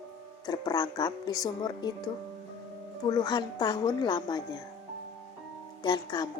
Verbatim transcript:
terperangkap di sumur itu puluhan tahun lamanya. Dan kamu